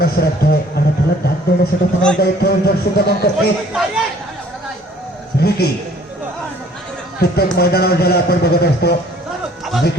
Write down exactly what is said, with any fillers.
श्रद्धे आणि त्याला दाद देण्यासाठी पुन्हा एकदा इथे जर्सी क्रमांक एक विकी कित्येक मैदानावर ज्याला आपण बघत असतो